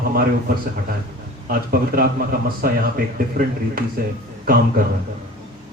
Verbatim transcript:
हमारे ऊपर से हटाए। आज पवित्र आत्मा का मस्सा यहाँ पे एक डिफरेंट रीति से काम कर रहा है।